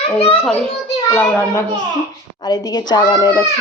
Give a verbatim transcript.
Sorry pulao রান্না করছি। আর এদিকে চা বানিয়ে রাখছি।